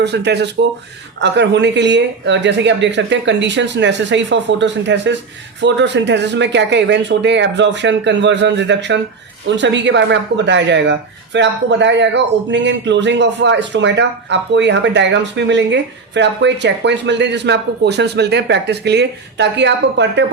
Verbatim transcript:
Photosynthesis को अगर होने के लिए जैसे कि आप देख सकते हैं conditions necessary for photosynthesis. Photosynthesis में क्या क्या इवेंट्स होते हैं, एब्जॉर्प्शन, कन्वर्जन, रिडक्शन, उन सभी के बारे में आपको बताया जाएगा। फिर आपको बताया जाएगा opening and closing of stomata, आपको यहाँ पे डायग्राम्स भी मिलेंगे। फिर आपको एक चेक पॉइंट्स मिलते हैं जिसमें आपको क्वेश्चंस मिलते हैं प्रैक्टिस के लिए, ताकि आप पढ़ते